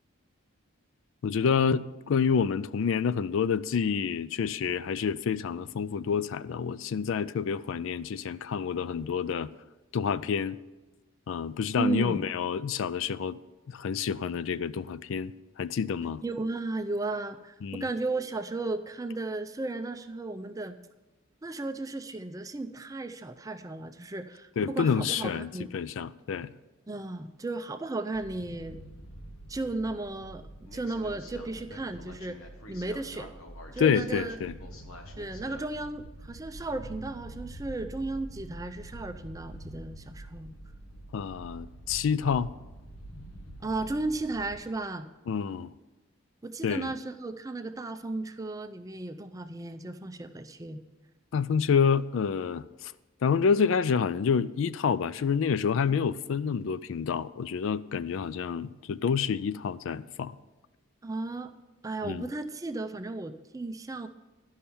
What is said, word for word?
我觉得关于我们童年的很多的记忆，确实还是非常的丰富多彩的。我现在特别怀念之前看过的很多的动画片，嗯，不知道你有没嗯，有小的时候很喜欢的这个动画片，还记得吗？有啊有啊，我感嗯觉我小时候看的，虽然那时候我们的那时候就是选择性太少太少了，就是对，不不能管好不好看，选，基你本上对。啊，就好不好看，你就那么就那 Mix of 么就必须 nostalgia and 看，就 reflection 是 that 你 brings 没得 down 选，young就是对 Ohio 那 对 个 people 对，slash 是那个中 nostalgia. 央好像少儿频道，好像是中央几台还是少儿频道，我记得小时候呃，七套，啊，中央七台是吧？嗯，我记得那对，时候看那个大风车里面有动画片，就放学回去。大风车，呃，大风车最开始好像就是一套吧，是不是那个时候还没有分那么多频道？我觉得感觉好像就都是一套在放。啊，哎，我不嗯太记得，反正我印象